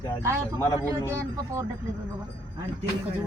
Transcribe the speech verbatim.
मला बोलून